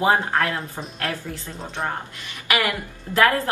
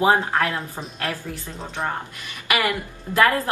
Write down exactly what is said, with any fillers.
one item from every single drop. And that is the